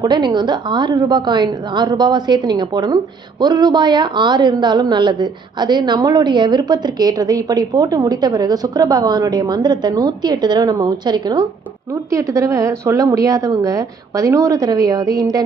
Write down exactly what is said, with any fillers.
கூட நீங்கள் வந்து ஆறு ரூபாய் காயின் ஆறு ரூபாவாக சேர்த்து நீங்கள் போடணும். ஒரு ரூபாயா ஆறு இருந்தாலும் நல்லது. அது நம்மளுடைய விருப்பத்திற்கு ஏற்றது. இப்படி போட்டு முடித்த பிறகு சுக்கிர பகவானுடைய மந்திரத்தை நூற்றி எட்டு தடவை நம்ம உச்சரிக்கணும். நூற்றி எட்டு தடவை சொல்ல முடியாதவங்க பதினோரு தடவையாவது இந்த